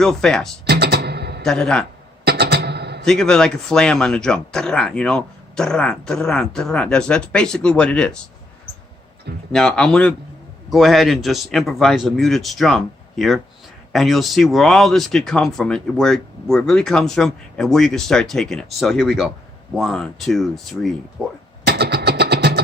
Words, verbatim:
real fast. Da-da-da. Think of it like a flam on a drum. Da-da-da, you know? Da-da-da, da-da-da, da-da-da. That's, that's basically what it is. Now, I'm going to go ahead and just improvise a muted strum here. And you'll see where all this could come from, where, where it really comes from, and where you can start taking it. So here we go. One, two, three, four.